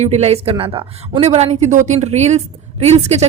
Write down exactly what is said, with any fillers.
utilise करना था, उन्हें बनानी थी दो तीन रील्स, रील्स के